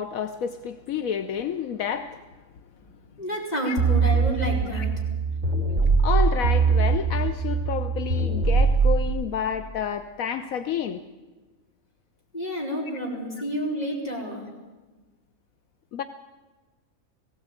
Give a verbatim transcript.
a specific period in depth. That sounds good. I would like that. All right, well, I should probably get going, but uh, thanks again. Yeah, no problem. See you later. Bye.